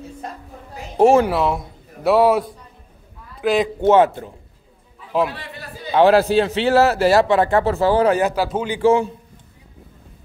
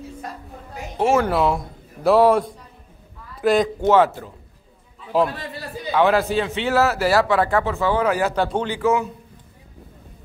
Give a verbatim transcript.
Uno, dos, tres, cuatro. Hombre, ahora sí en fila, de allá para acá, por favor, allá está el público.